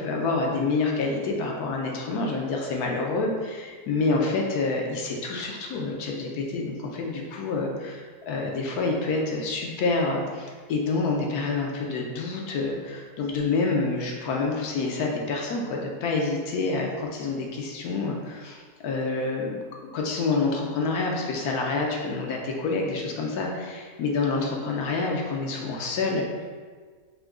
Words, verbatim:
va avoir des meilleures qualités par rapport à un être humain. J'ai envie de dire, c'est malheureux, mais en fait, heu, il sait tout sur tout, le ChatGPT. Donc en fait, du coup, heu heu, des fois, il peut être super aidant dans des périodes un peu de doute, heu, donc de même, heu, je pourrais même conseiller ça à des personnes, quoi, de pas hésiter à quand ils ont des questions, heu, q quand ils sont dans l'entrepreneuriat, parce que salariat, tu peux demander à tes collègues, des choses comme ça. Mais dans l'entrepreneuriat, vu qu'on est souvent seul